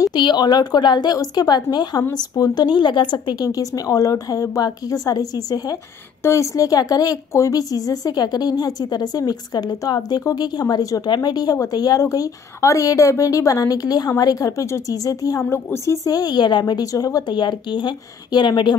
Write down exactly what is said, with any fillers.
तो ये all out को डाल दें। उसके बाद में हम स्पून तो नहीं लगा सकते क्योंकि इसमें ऑल आउट है, बाकी की सारी चीज़ें हैं, तो इसलिए क्या करें, एक कोई भी चीज़ें से क्या करें, इन्हें अच्छी तरह से मिक्स कर ले। तो आप देखोगे कि हमारी जो रेमेडी है वो तैयार हो गई। और ये रेमेडी बनाने के लिए हमारे घर पे जो चीज़ें थी हम लोग उसी से ये रेमेडी जो है वो तैयार किए हैं। ये रेमेडी